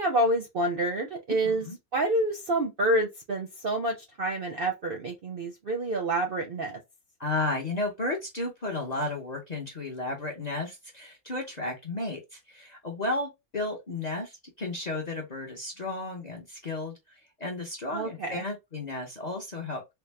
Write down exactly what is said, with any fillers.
I've always wondered Mhm. is why do some birds spend so much time and effort making these really elaborate nests? Ah, you know, birds do put a lot of work into elaborate nests to attract mates. A well built nest can show that a bird is strong and skilled, and the strong and Okay. fancy nests also help